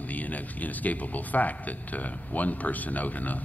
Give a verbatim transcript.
The inescapable fact that uh, one person out in a